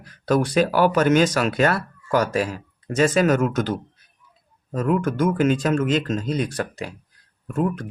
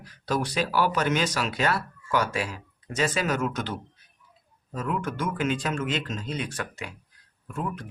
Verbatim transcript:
तो उसे अपरिमेय संख्या कहते हैं। जैसे में रूट दो, रूट दो के नीचे हम लोग एक नहीं लिख सकते हैं, रूट